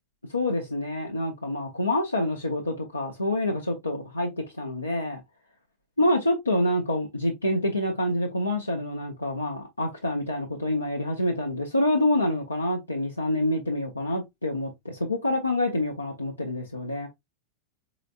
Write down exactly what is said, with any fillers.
そうですね。なんか、まあ、コマーシャルの仕事とか、そういうのがちょっと入ってきたので、まあ、ちょっとなんか実験的な感じでコマーシャルのなんか、まあ、アクターみたいなことを今やり始めたので、それはどうなるのかなってに、さんねん見てみようかなって思って、そこから考えてみようかなと思ってるんですよね。